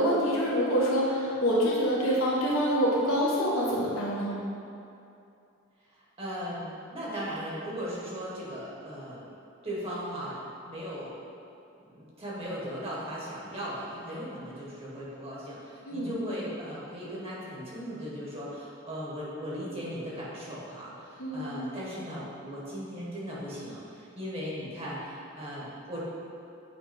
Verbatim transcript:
问题就是如果说我拒绝了对方，对方如果不高兴了怎么办呢？那当然了，如果是说这个呃，对方哈没有嗯他没有得到他想要的，他很有可能就是会不高兴。你就嗯会呃，可以跟他很清楚的就是说，呃，我我理解你的感受哈，呃，嗯但是呢，我今天真的不行，因为你看，呃，我